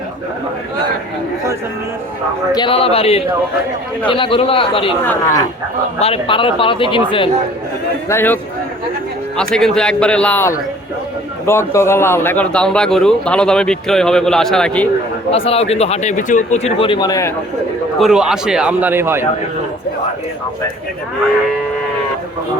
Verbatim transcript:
কেরালা বাড়ির কেনা গরুলা বাড়ির পাড়ার পাড়াতে কিনছেন। যাই হোক আছে কিন্তু একবারে লাল ডগ ডগা লাল একবার দামরা গরু, ভালো দামে বিক্রয় হবে বলে আশা রাখি। তাছাড়াও কিন্তু হাটে কিছু প্রচুর পরিমাণে গরু আসে, আমদানি হয়।